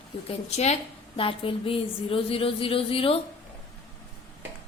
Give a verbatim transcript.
You can check. That will be zero, zero, zero, zero.